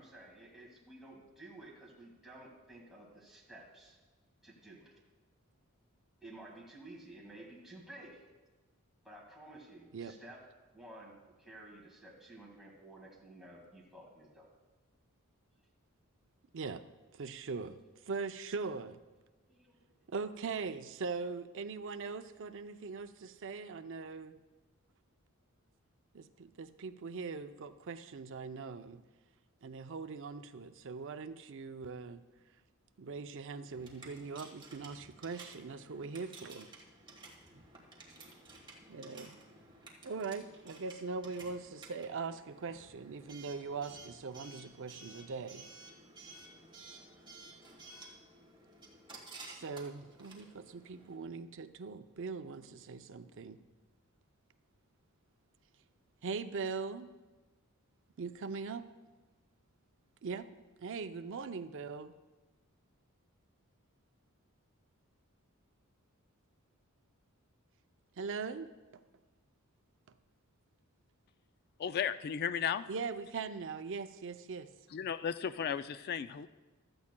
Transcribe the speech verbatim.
I'm saying it's we don't do it because we don't think of the steps to do it. It might be too easy. It may be too big. But I promise you, yep. step one will carry you to step two and three and four. Next thing you know, you thought you was done. Yeah, for sure. For sure. Okay, so anyone else got anything else to say? I know there's, there's people here who've got questions, I know, and they're holding on to it. So why don't you uh, raise your hand so we can bring you up and you can ask your question. That's what we're here for. Uh, all right, I guess nobody wants to say ask a question, even though you ask yourself hundreds of questions a day. So, well, we've got some people wanting to talk. Bill wants to say something. Hey, Bill. You coming up? Yep. Hey, good morning, Bill. Hello? Oh, there. Can you hear me now? Yeah, we can now. Yes, yes, yes. You know, that's so funny. I was just saying,